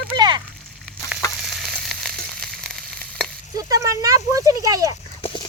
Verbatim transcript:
சுத்தம் பண்ணா பூசணிக்காய்